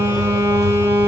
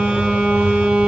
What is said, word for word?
(no speech)